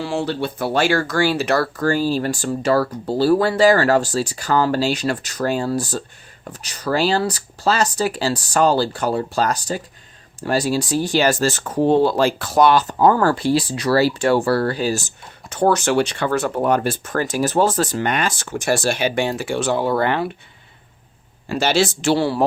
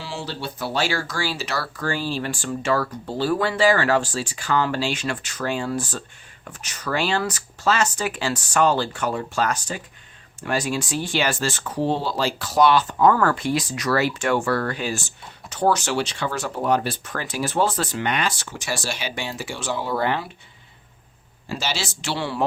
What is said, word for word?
molded with the lighter green, the dark green, even some dark blue in there, and obviously it's a combination of trans of trans plastic and solid colored plastic. And as you can see, he has this cool like cloth armor piece draped over his torso, which covers up a lot of his printing, as well as this mask, which has a headband that goes all around. And that is dual